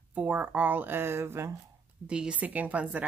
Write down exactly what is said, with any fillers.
for all of the sinking funds that